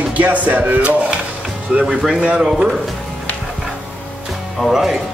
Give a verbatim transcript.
guess at it at all. So then we bring that over. All right.